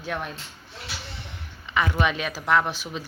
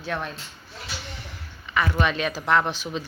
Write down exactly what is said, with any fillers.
जेवायला. आरू आली आता बाबासोबत